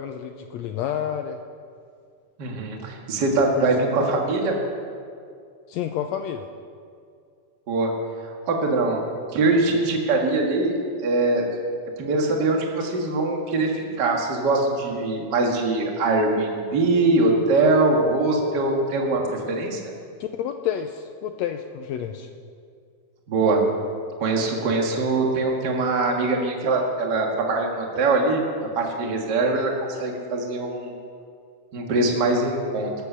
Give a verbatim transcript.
ali de culinária. Você tá, vai vir com a família? Sim, com a família. Boa. Ó, Pedrão, o que eu te indicaria ali é, é primeiro saber onde que vocês vão querer ficar. Vocês gostam de mais de Airbnb, hotel, hostel? Tem alguma preferência? Sim, hotéis. Hotéis, de preferência. Boa. Conheço, conheço, tenho, tenho uma amiga minha que ela, ela trabalha no hotel ali, na parte de reserva, ela consegue fazer um, um preço mais em conta.